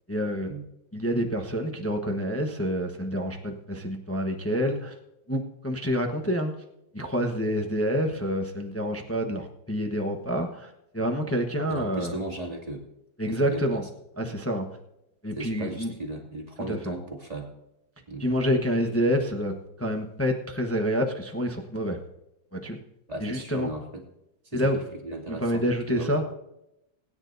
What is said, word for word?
Et euh, il y a des personnes qui le reconnaissent, euh, ça ne dérange pas de passer du temps avec elles. Ou comme je t'ai raconté, hein, il croise des S D F, euh, ça ne le dérange pas de leur payer des repas. C'est vraiment quelqu'un. Et en plus euh, de manger avec eux, il fait quelque Exactement. chose. Ah, c'est ça, hein. Et C'est pas puis, juste qu'il il prend tout à le fait. temps pour faire. Mm. Puis manger avec un S D F, ça doit quand même pas être très agréable parce que souvent ils sont mauvais. Vois-tu? Bah, Et c'est sûr, justement, en fait. C'est c'est ça qui justement, fait qu'il est je me permets intéressant. Tu d'ajouter vois? ça.